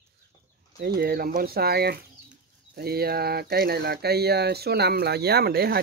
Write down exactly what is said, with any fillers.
để về làm bonsai nha. Thì uh, cây này là cây uh, số năm, là giá mình để hai